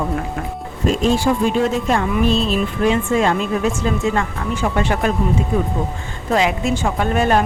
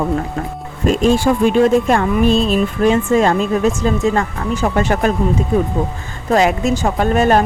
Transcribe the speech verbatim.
নয় নয় তো এইসব ভিডিও দেখে আমি ইনফ্লুয়েন্স হয়ে আমি ভেবেছিলাম যে না আমি সকাল সকাল ঘুম থেকে উঠবো। তো একদিন সকালবেলা